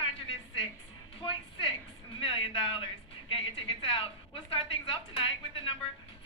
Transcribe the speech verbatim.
one hundred six point six million dollars. Get your tickets out. We'll start things off tonight with the number